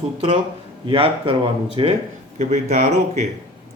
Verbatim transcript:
સૂત્ર યાદ કરવાનું છે કે ભાઈ ધારો કે